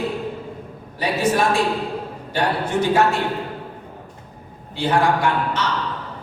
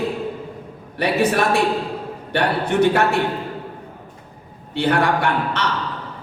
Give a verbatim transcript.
legislatif dan yudikatif diharapkan A.